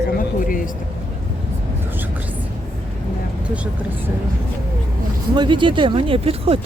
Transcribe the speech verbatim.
Крематорія є така. Дуже красиво. Дуже красиво. Ми відійдемо, ні, підходь.